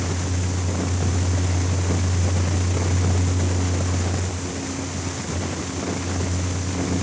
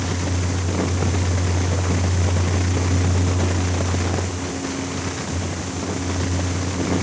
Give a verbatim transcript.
(no speech)